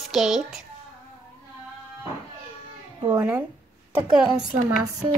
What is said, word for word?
skate wonen. Da können wir uns lassen.